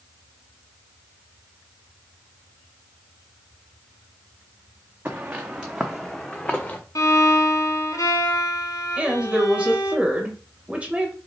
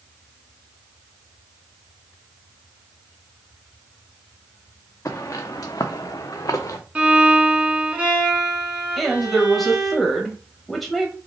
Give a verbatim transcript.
And there was a third, which may